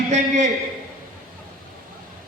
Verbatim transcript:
देंगे।